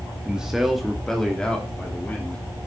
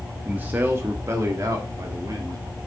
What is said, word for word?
and the sails were bellied out by the wind.